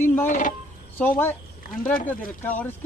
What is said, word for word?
तीन बाई सौ by hundred का दे रखा है और इसके